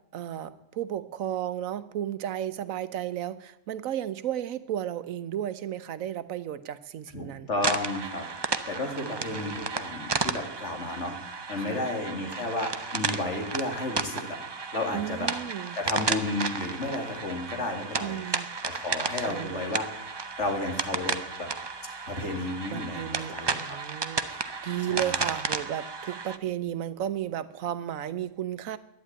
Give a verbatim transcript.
เอ่อผู้ปกครองเนาะภูมิใจสบายใจแล้วมันก็ยังช่วยให้ตัวเราเองด้วยใช่ไหมคะได้รับประโยชน์จากสิ่งๆนั้นถูกต้องครับแต่ก็คือประเพณีทุกอย่างที่แบบกล่าวมาเนาะมันไม่ได้มีแค่ว่ามีไว้เพื่อให้รู้สึกอะเราอาอืจจะแบบมจะทำบุญหรือไม่ลอยกระทงก็ได้ไม่เป็นไรอืมแต่ขอให้เราค่ะดูไว้ว่าเรายังเคารพแบบประเพณีนี้อยู่ในประเพณีใจครับอืมดีใช่เลยค่ะโอ้โฮแบบทุกประเพณีมันก็มีแบบความหมายมีคุณค่า